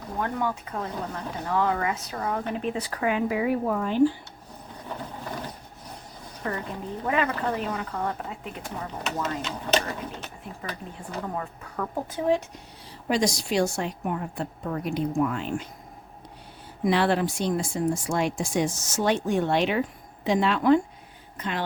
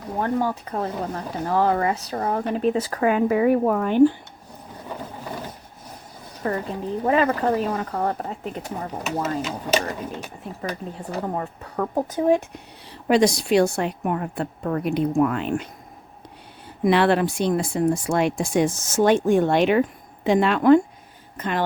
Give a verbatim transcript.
one multicolored one left, and all the rest are all going to be this cranberry wine. Burgundy, whatever color you want to call it, but I think it's more of a wine over burgundy. I think burgundy has a little more purple to it, where this feels like more of the burgundy wine. And now that I'm seeing this in this light, this is slightly lighter than that one, kind of